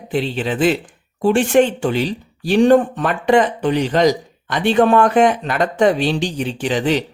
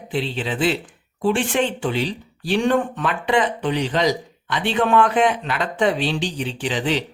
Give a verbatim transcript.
தெரிகிறது. குடிசை தொழில் இன்னும் மற்ற தொழில்கள் அதிகமாக நடத்த வேண்டி இருக்கிறது.